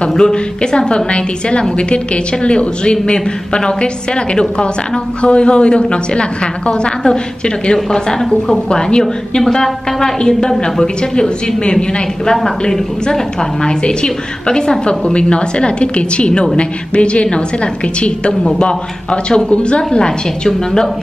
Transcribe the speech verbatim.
phẩm luôn. Cái sản phẩm này thì sẽ là một cái thiết kế chất liệu jean mềm và nó cái sẽ là cái độ co giãn nó hơi hơi thôi, nó sẽ là khá co giãn thôi, chứ là cái độ co giãn nó cũng không quá nhiều. Nhưng mà các các bác yên tâm là với cái chất liệu jean mềm như này thì các bác mặc lên nó cũng rất là thoải mái dễ chịu. Và cái sản phẩm của mình nó sẽ là thiết kế chỉ nổi này, bên trên nó sẽ là cái chỉ tông màu bò, ở trông cũng rất là trẻ trung năng động.